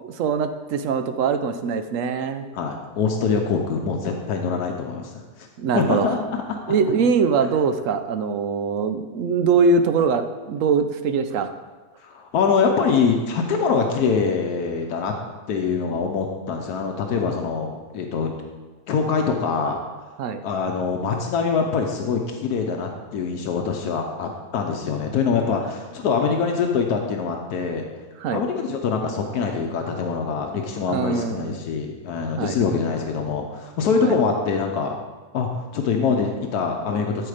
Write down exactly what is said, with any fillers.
そうなってしまうところあるかもしれないですね。はい。オーストリア航空もう絶対乗らないと思いました。なるほど。ウィーンはどうですか？あのー、どういうところがどう素敵でした？あの、やっぱり建物が綺麗だなっていうのが思ったんですよ。あの、例えばその、えっと、教会とか、はい。あの、街並みもやっぱりすごい綺麗だなっていう印象が私はあったんですよね。というのもやっぱ、ちょっとアメリカにずっといたっていうのがあって、はい。アメリカってちょっとなんかそっけないというか、建物が歴史もあんまり少ないし、あの、ディはい。スるわけじゃないですけども、そういうところもあって、なんか、あ、ちょっと今までいたアメリカと